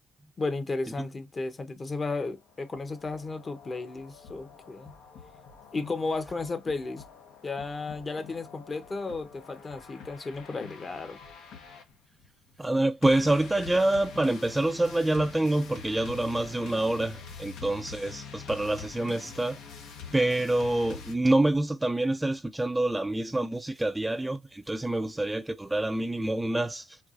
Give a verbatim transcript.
Bueno, ¿Y tú? interesante, interesante. Entonces, va, eh, con eso estás haciendo tu playlist, ok. ¿Y cómo vas con esa playlist? ¿Ya, ya la tienes completa o te faltan así canciones por agregar? A ver, pues ahorita ya para empezar a usarla ya la tengo porque ya dura más de una hora. Entonces, pues para la sesión está. Pero no me gusta también estar escuchando la misma música a diario. Entonces sí me gustaría que durara mínimo unas